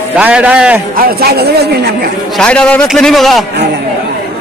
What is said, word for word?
ষাট হাজার বেচলে নিব গা।